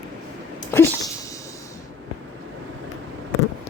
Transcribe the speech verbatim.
Kış.